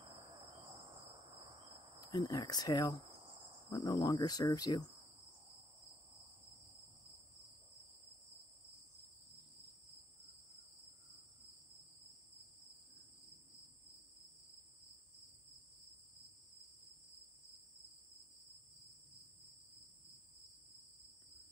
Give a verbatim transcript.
And exhale what no longer serves you.